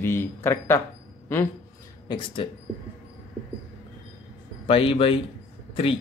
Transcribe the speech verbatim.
we கரெக்டா ம் next by by three